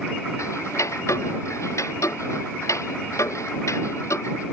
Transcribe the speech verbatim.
(no speech)